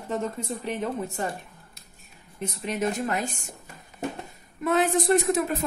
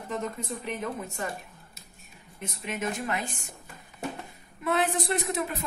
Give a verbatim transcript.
computador que me surpreendeu muito, sabe? Me surpreendeu demais. Mas é só isso que eu tenho pra falar.